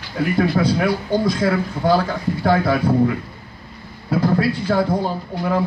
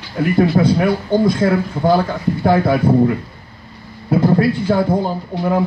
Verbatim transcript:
en liet hun personeel onbeschermd gevaarlijke activiteiten uitvoeren. De provincie Zuid-Holland ondernam